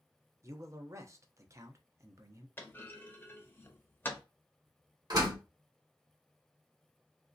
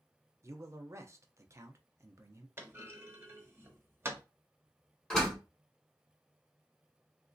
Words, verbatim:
You will arrest the Count and bring him